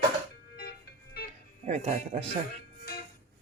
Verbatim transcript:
Evet arkadaşlar.